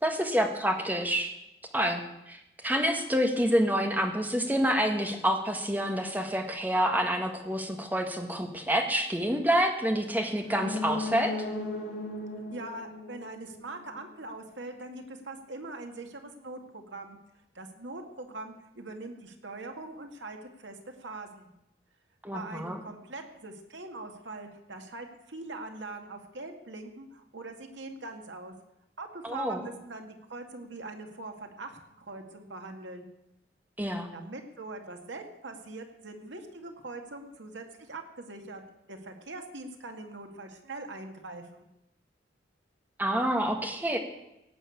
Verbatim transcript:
Das ist ja praktisch. Toll. Kann es durch diese neuen Ampelsysteme eigentlich auch passieren, dass der Verkehr an einer großen Kreuzung komplett stehen bleibt, wenn die Technik ganz ausfällt? Ja, wenn eine smarte Ampel ausfällt, dann gibt es fast immer ein sicheres Notprogramm. Das Notprogramm übernimmt die Steuerung und schaltet feste Phasen. Bei einem Aha. kompletten Systemausfall, da schalten viele Anlagen auf Gelb blinken oder sie gehen ganz aus. Autofahrer Oh, müssen dann die Kreuzung wie eine Vorfahrt-acht-Kreuzung behandeln. ja. Damit so etwas selten passiert, sind wichtige Kreuzungen zusätzlich abgesichert. Der Verkehrsdienst kann im Notfall schnell eingreifen. Ah, okay.